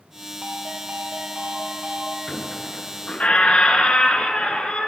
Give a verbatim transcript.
(no speech)